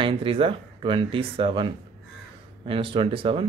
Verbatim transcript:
nine three is twenty-seven. Minus twenty-seven.